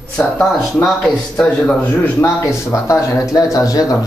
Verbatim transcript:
تسعطاش ناقص ستة جذر جوج ناقص سبعطاش على ثلاثة جذر